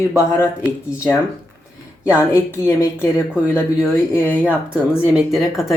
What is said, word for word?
Bir baharat ekleyeceğim. Yani etli yemeklere koyulabiliyor, e, yaptığınız yemeklere katabilirsiniz.